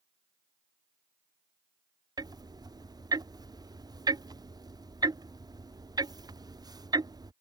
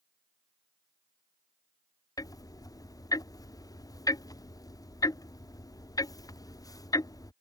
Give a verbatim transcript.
(no speech)